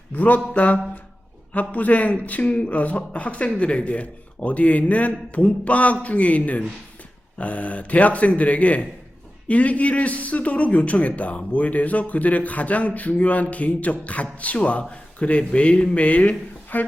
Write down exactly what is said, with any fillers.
물었다. 학부생 친 어, 서, 학생들에게 어디에 있는 봄방학 중에 있는 어, 대학생들에게 일기를 쓰도록 요청했다. 뭐에 대해서? 그들의 가장 중요한 개인적 가치와 그들의 매일매일